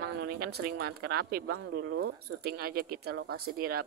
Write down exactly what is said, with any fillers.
Bang Nuni kan sering banget ke Rapi Bang, dulu syuting aja kita lokasi di Rapi.